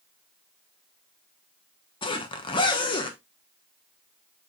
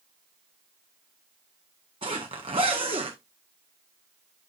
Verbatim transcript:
(no speech)